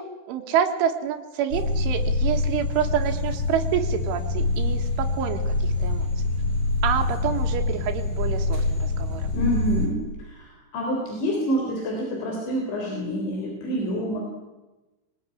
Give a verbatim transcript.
М, Часто становится легче, если просто начнешь с простых ситуаций и спокойных каких-то эмоций, а потом уже переходить к более сложным разговорам. А вот есть, может быть, какие-то простые упражнения или приемы?